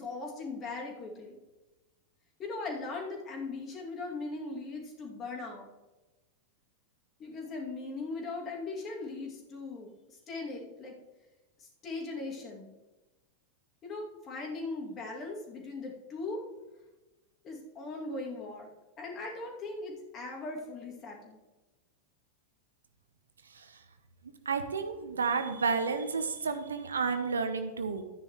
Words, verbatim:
exhausting very quickly. You know, I learned that ambition without meaning leads to burnout. You can say meaning without ambition leads to stagna- like stagnation. You know, finding balance between the two is ongoing work, and I don't think it's ever fully settled. I think that balance is something I'm learning too.